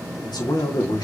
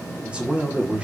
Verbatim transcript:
So where are they?